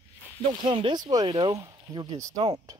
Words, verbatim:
Don't come this way though, you'll get stomped.